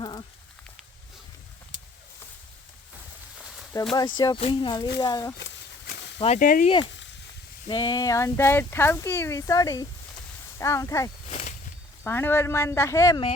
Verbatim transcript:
હા તો બસ જો ભીના લીલા વાઢે રહીએ ને અંધારે ઠાવકી એવી સડી કામ થાય ભાણવર માનતા હે મેં